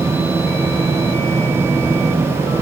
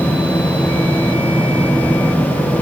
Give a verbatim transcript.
(no speech)